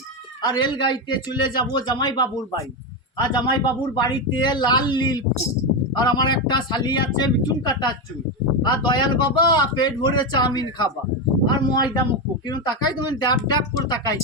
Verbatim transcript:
আর রেলগাড়িতে চলে যাব জামাই বাবুর বাড়ি। আর জামাই বাবুর বাড়িতে লাল নীল ফুল, আর আমার একটা শালি আছে মিঠুন কাটার চুল। আর দয়াল বাবা পেট ভরে চাউমিন খাবা আর ময়দা মুখো, কিন্তু তাকাই তুমি ড্যাপ ড্যাপ করে তাকাই।